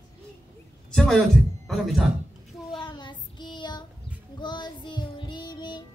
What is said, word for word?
Sema yote mpaka mitano. Pua, masikio, ngozi, ulimi,